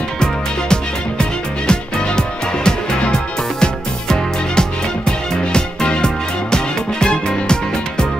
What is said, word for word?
(no speech)